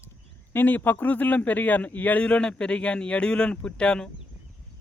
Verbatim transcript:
నేను ఈ ప్రకృతిలో పెరిగాను, ఈ అడవిలోనే పెరిగాను, ఈ అడవిలోనే పుట్టాను.